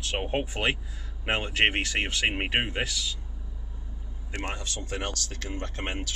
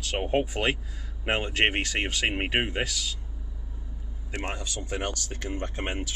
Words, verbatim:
So hopefully, now that J V C have seen me do this, they might have something else they can recommend